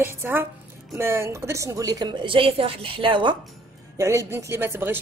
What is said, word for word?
ريحتها ما نقدرش نقول لكم، جايه فيها واحد الحلاوه، يعني البنت اللي ما تبغيش